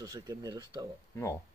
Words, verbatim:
Co se ke mně dostalo. No.